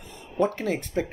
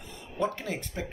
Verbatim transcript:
What can I expect